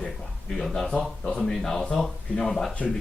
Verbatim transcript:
될 거야. 이거 연달아서 여섯 명이 나와서 균형을 맞출